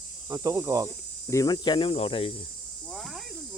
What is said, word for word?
เอาโต๊ะมันก็ออกดินมันแกนนี่มันออกได้